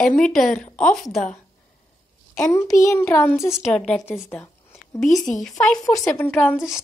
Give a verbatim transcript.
emitter of the N P N transistor, that is the B C five forty-seven transistor.